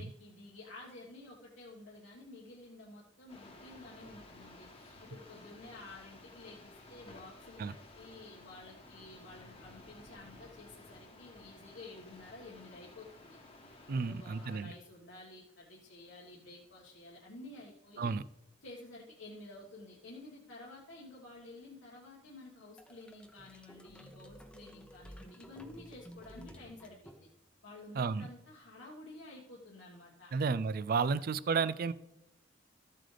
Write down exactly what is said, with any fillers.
ఎక్కి, దిగి ఆ జర్నీ ఒకటే ఉంటది గానీ, మిగిలింది మొత్తం బుకింగని ఉంటదండి. ఇప్పుడు పొద్దున్నే ఆరింటికి లెగిస్తే బాక్సులు ఆ! కట్టి, వాళ్ళకి వాళ్ళని పంపించి అంతా చేసేసరికి ఈజీగా ఏడున్నర ఎనిమిది అయిపోతుంది. హ్మ్. బా అంతేనండి. రైసొండాలి, కర్రీ చేయాలి, బ్రేక్‌ఫాస్ట్ చేయాలి అన్నీ అయిపోయి అవును. చేసేసరికి ఎనిమిది అవుతుంది. ఎనిమిది తర్వాత ఇంక వాళ్ళెళ్ళిన తర్వాతే మనకు హౌస్ క్లీనింగ్ కానివ్వండి, బౌల్స్ క్లీనింగ్ కానివ్వండి, ఇవన్నీ చేసుకోవడానికి టైం సరిపోద్ది. అవును. వాళ్ళున్నప్పుడంతా హడావుడిగా అయిపోతుందనమాట. అదే మరి వాళ్ళని చూసుకోవడానికే